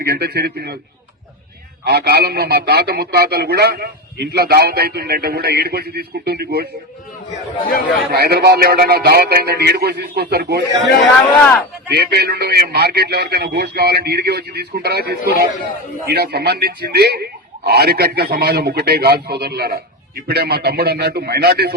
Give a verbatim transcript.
ఎంత చరిత్ర ఉన్నది. ఆ కాలంలో మా తాత ముత్తాతలు కూడా ఇంట్లో దావత్ అవుతుందంటే కూడా ఏడుకొచ్చి తీసుకుంటుంది గోష్. హైదరాబాద్ లో ఎవడన్నా దావత్ అయిందంటే ఏడుకొచ్చి తీసుకొస్తారు గోష్. రేపేళ్ళుండో మార్కెట్ లో ఎవరికైనా గోష్ కావాలంటే ఈడికి వచ్చి తీసుకుంటారా తీసుకోరా. ఈయన సంబంధించింది ఆరికట్క సమాజం ఒకటే కాదు సోదరులారా. ఇప్పుడే మా తమ్ముడు అన్నట్టు మైనార్టీ